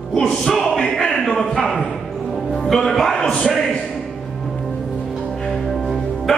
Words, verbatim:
who saw the end of a family. Because the Bible says